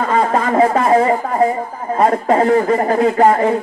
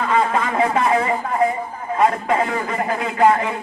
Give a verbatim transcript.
आसान होता है हर पहलू जिंदगी का।